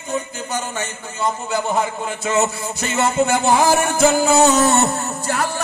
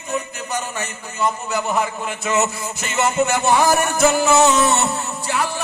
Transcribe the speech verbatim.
করতে পারো নাই, তুমি অপব্যবহার করেছো। সেই অপব্যবহারের জন্য যে